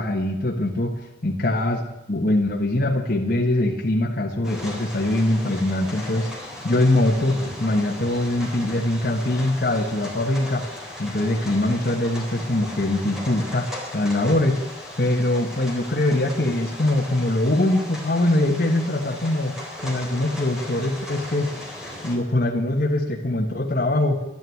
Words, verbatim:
de pronto en casa o en la oficina, porque hay veces el clima acá, sobre todo que está lloviendo impresionante, entonces yo en moto, imagínate voy de finca en finca, de ciudad para finca, entonces el clima muchas veces pues como que dificulta las labores, pero pues yo creería que es como, como lo único. Ah, bueno, y hay que tratar como con algunos productores, es que, y con algunos jefes que como en todo trabajo